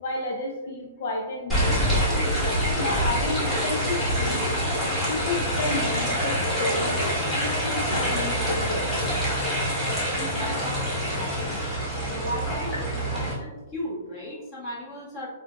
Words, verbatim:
while others feel quiet and meaningful. And the irony is that people spend decades preparing, still finding themselves instead of happiness. What I think is cute, right? Some animals are